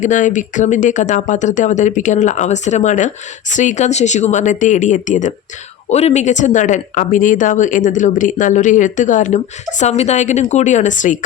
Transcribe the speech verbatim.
നായ വിക്രമിൻ്റെ കഥാപാത്രത്തെ അവതരിപ്പിക്കാനുള്ള അവസരമാണ് ശ്രീകാന്ത് ശശികുമാറിനെ തേടിയെത്തിയത്. ഒരു മികച്ച നടൻ, അഭിനേതാവ് എന്നതിലുപരി നല്ലൊരു എഴുത്തുകാരനും സംവിധായകനും കൂടിയാണ് ശ്രീകാന്ത്.